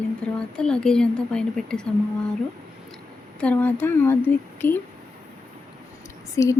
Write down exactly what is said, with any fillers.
వెళ్ళిన తర్వాత లగేజ్ అంతా పైన పెట్టేశారు మా వారు. తర్వాత ఆద్విక్కి సీట్